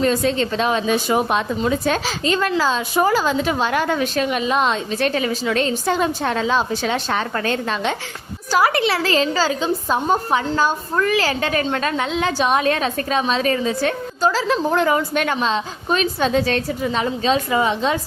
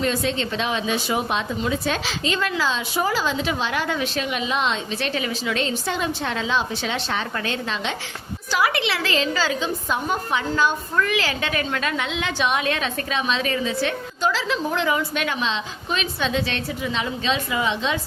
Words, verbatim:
Music இப்போ தான் வந்து ஷோ பார்த்து முடித்தேன். ஈவன் ஷோவில் வந்துட்டு வராத விஷயங்கள்லாம் விஜய் டெலிவிஷனுடைய இன்ஸ்டாகிராம் சேனல்லாம் அஃபிஷியலாக ஷேர் பண்ணியிருந்தாங்க. ஸ்டார்டிங்லேருந்து எண்ட் வரைக்கும் செம்ம ஃபன்னாக ஃபுல் என்டர்டெயின்மெண்ட்டாக நல்லா ஜாலியாக ரசிக்கிற மாதிரி இருந்துச்சு. தொடர்ந்து மூணு ரவுண்ட்ஸுமே நம்ம குயின்ஸ் வந்து ஜெயிச்சுட்டு இருந்தாலும் கேர்ள்ஸ் கேர்ள்ஸ்